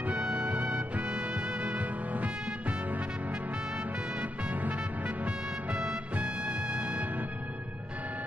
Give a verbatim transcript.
(no speech)